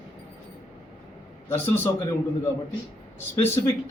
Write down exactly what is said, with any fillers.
దర్శన సౌకర్యం ఉంటుంది కాబట్టి స్పెసిఫిక్